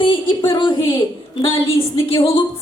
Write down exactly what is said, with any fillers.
і пироги, налісники голубці.